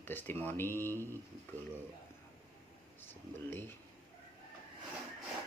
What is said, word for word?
testimoni kalau sembelih